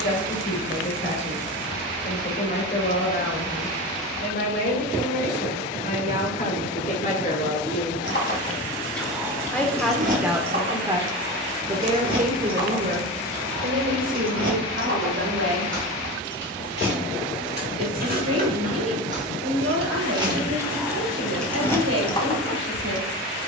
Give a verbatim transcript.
just to keep me detached and taking my farewell around. In my way of determination, I now come to take my farewell of you. I have no doubts of the fact that they are painful in the work, and they will soon be counted on the way. This is great indeed. In your eyes, it is intentional every day unrighteousness.